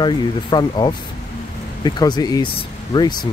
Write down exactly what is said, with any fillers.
show you the front of, because it is recent.